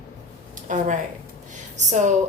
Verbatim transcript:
All right. So